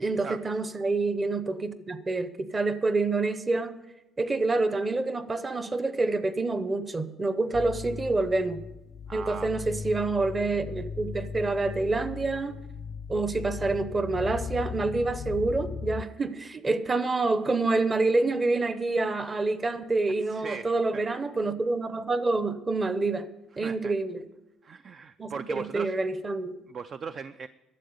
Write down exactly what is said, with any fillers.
Entonces claro. estamos ahí viendo un poquito qué hacer. Quizás después de Indonesia, es que claro, también lo que nos pasa a nosotros es que repetimos mucho. Nos gustan los sitios y volvemos. Entonces ah. no sé si vamos a volver por tercera vez a Tailandia o si pasaremos por Malasia. Maldivas seguro, ya estamos como el madrileño que viene aquí a, a Alicante y no sí. todos los veranos, pues nosotros nos ha pasado con, con Maldivas. Es increíble. Así Porque vosotros, vosotros en, en